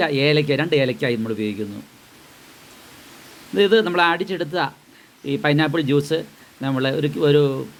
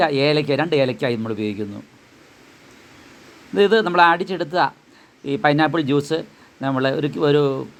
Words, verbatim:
ഏലക്ക, രണ്ട് ഏലക്കായി നമ്മൾ ഉപയോഗിക്കുന്നു. ഇത് നമ്മൾ അടിച്ചെടുത്ത ഈ പൈനാപ്പിൾ ജ്യൂസ് നമ്മൾ ഒരു ഒരു